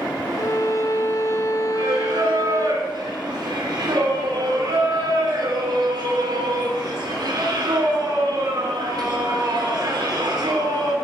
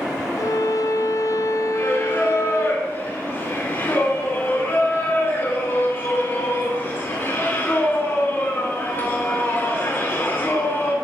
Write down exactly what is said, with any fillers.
(no speech)